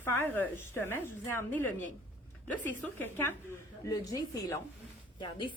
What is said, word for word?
Faire, justement, je vous ai emmené le mien. Là, c'est sûr que quand le jeans est long, regardez,